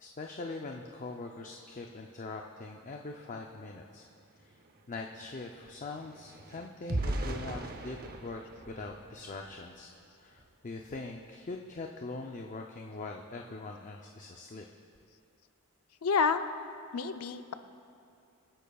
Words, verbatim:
especially when coworkers keep interrupting every five minutes. Night shift sounds tempting if you want deep work without distractions. Do you think you'd get lonely working while everyone else is asleep? Yeah, maybe.